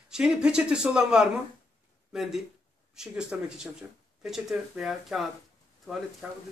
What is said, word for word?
Şeyin peçetesi olan var mı? Mendil. Bir şey göstermek için yapacağım. Peçete veya kağıt. Tuvalet kağıdı